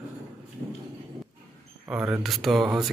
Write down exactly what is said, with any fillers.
और दोस्तों